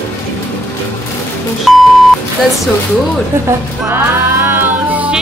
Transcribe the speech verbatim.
That's so good. Wow.